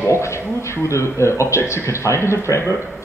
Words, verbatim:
walk through through the uh, objects you can find in the framework.